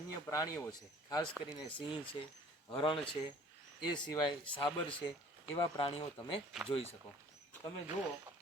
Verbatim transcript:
અન્ય પ્રાણીઓ છે, ખાસ કરીને સિંહ છે, હરણ છે, એ સિવાય સાબર છે, એવા પ્રાણીઓ તમે જોઈ શકો. તમે જુઓ